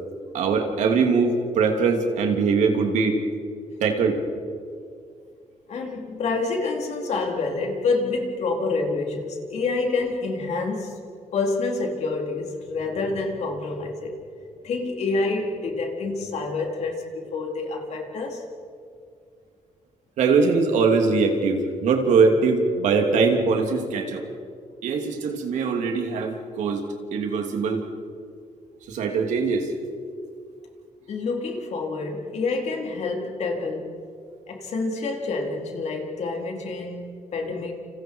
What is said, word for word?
Our every move, preference, and behavior could be tackled. And privacy concerns are valid, but with proper regulations, A I can enhance personal securities rather than compromise it. Think A I detecting cyber threats before they affect us? Regulation is always reactive, not proactive by the time policies catch up. A I systems may already have caused irreversible societal changes. Looking forward, A I can help tackle essential challenges like climate change, pandemic,